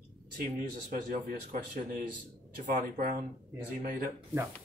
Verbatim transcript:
Team news, I suppose the obvious question is Giovanni Brown, yeah. Has he made it? No.